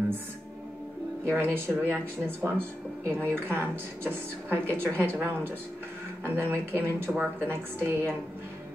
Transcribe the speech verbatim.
Your initial reaction is what? You know, you can't just quite get your head around it. And then we came into work the next day and